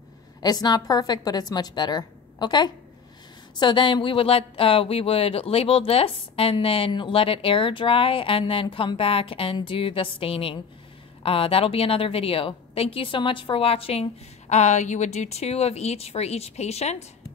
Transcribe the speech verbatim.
It's not perfect, but it's much better. Okay? So then we would let, uh, we would label this and then let it air dry and then come back and do the staining. Uh, that'll be another video. Thank you so much for watching. Uh, you would do two of each for each patient.